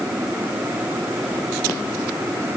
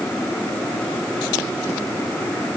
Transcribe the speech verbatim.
(no speech)